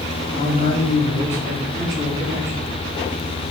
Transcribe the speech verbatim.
All nine units have potential connection.